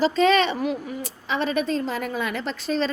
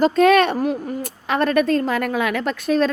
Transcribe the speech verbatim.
ഇതൊക്കെ അവരുടെ തീരുമാനങ്ങളാണ്. പക്ഷേ ഇവർ